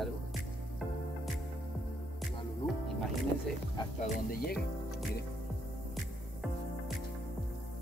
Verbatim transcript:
La Lulú. Imagínense hasta dónde llega. Miren.